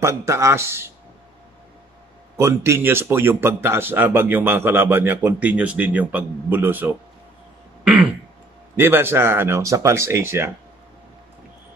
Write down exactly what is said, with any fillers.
pagtaas, continuous po yung pagtaas abang yung mga kalaban niya, continuous din yung pagbulusok. Di ba sa, ano, sa Pulse Asia?